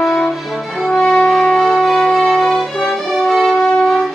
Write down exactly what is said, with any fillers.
(no speech)